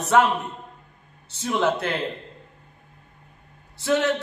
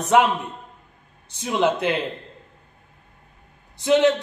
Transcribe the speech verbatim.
Nzambe sur la terre. C'est le